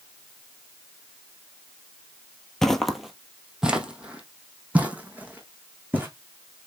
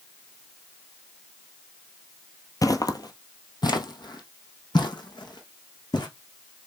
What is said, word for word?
(no speech)